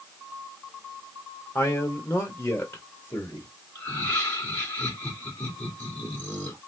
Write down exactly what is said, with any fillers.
I am not yet thirty.